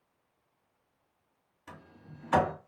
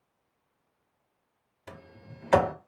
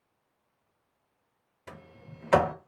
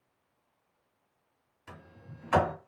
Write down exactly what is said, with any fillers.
(no speech)